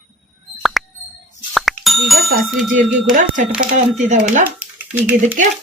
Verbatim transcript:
ಈಗ ಸಾಸಿವೆ ಜೀರಿಗೆ ಕೂಡ ಚಟಪಟ ಅಂತಿದಾವಲ್ಲ, ಈಗ ಇದಕ್ಕೆ